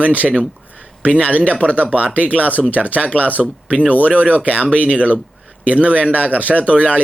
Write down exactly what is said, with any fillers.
കൺവെൻഷനും പിന്നെ അതിൻ്റെ അപ്പുറത്തെ പാർട്ടി ക്ലാസും ചർച്ചാ ക്ലാസും പിന്നെ ഓരോരോ ക്യാമ്പയിനുകളും എന്ന് വേണ്ട കർഷക തൊഴിലാളി